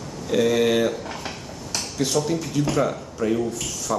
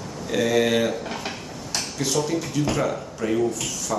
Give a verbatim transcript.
É, o pessoal tem pedido para eu falar